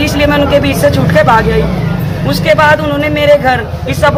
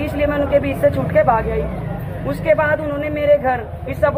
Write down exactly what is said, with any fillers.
इसलिए मैं उनके बीच से छूट के भाग आई। उसके बाद उन्होंने मेरे घर इस